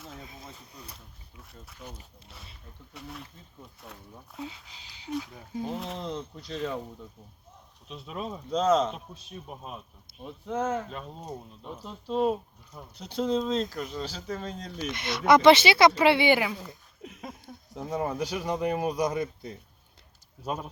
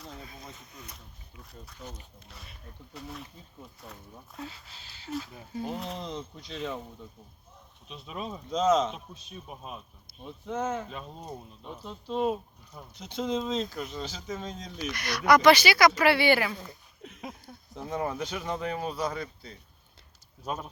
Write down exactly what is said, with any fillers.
Я побачив теж там трохи осталось там. А то ти мені квітку оставив, так? Да? О, кучеряву таку. Ото здорове? Да. Ото кущів багато. Оце? Лягло воно, так. Да. Ото-то. Це це не викажу, що ти мені ліпиш. А пошли-ка перевіримо. Це нормально, де ще ж треба йому загребти. Завтра